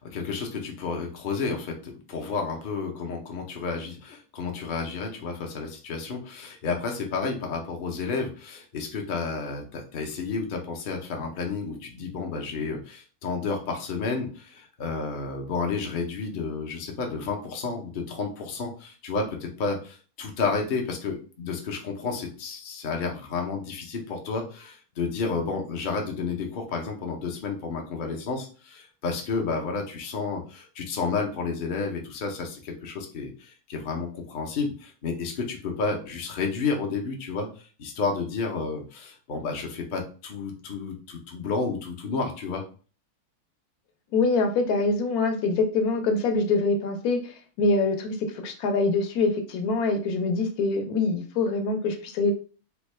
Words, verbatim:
Quelque chose que tu pourrais creuser, en fait, pour voir un peu comment comment tu réagis comment tu réagirais, tu vois, face à la situation et après c'est pareil par rapport aux élèves. Est-ce que tu as tu as tu as essayé ou tu as pensé à te faire un planning où tu te dis: «Bon, bah, j'ai, heu, tant d'heures par semaine, heu, bon allez, je réduis de je sais pas, de vingt pour cent ou de trente pour cent», tu vois? Peut-être pas tout arrêter parce que de ce que je comprends, c'est ça a l'air vraiment difficile pour toi de dire, heu: «Bon, j'arrête de donner des cours, par exemple, pendant deux semaines pour ma convalescence», parce que, bah, voilà, tu sens tu te sens mal pour les élèves et tout ça. Ça, c'est quelque chose qui est qui est vraiment compréhensible. Mais est-ce que tu peux pas juste réduire au début, tu vois? Histoire de dire, heu: «Bon, bah, je fais pas tout tout tout tout blanc ou tout tout noir», tu vois? Oui, en fait, tu as raison, hein, c'est exactement comme ça que je devrais penser. Mais, heu, le truc, c'est qu'il faut que je travaille dessus effectivement et que je me dise que oui, il faut vraiment que je puisse ré